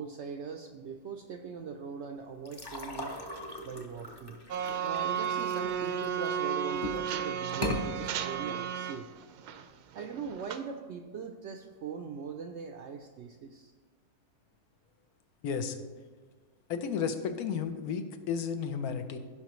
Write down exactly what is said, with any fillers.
Outsiders before stepping on the road and avoid falling by walking. Uh, you can see some people cross road only watching the video, which is very unsafe. I don't know why the people trust phone more than their eyes these days. Yes, I think respecting hum- weak is in humanity.